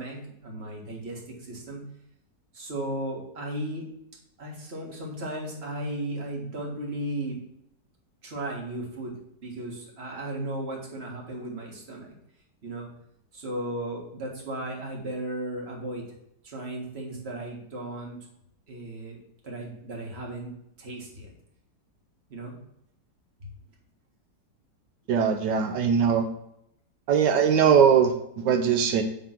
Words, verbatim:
my digestive system. So I I some, sometimes I I don't really try new food because I, I don't know what's gonna happen with my stomach, you know. So that's why I better avoid trying things that I don't uh, that I that I haven't tasted yet, you know. Yeah, yeah, I know. I I know what you say.